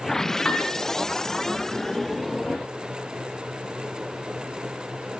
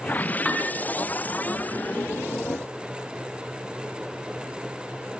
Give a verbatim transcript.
(no speech)